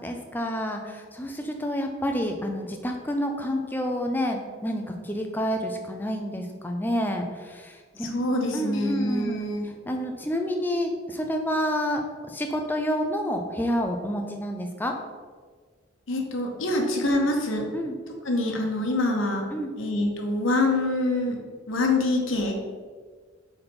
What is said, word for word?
ですか。そうするとやっぱり、あの、自宅の環境をね、何か切り替えるしかないんですかね。でうんそうですうんうん。ね。あの、ちなみにそれは仕事用の部屋をお持ちなんですか？えっと、いや、違います。うん、特にあの、今は、うん。えっと、ワン ワンディーケー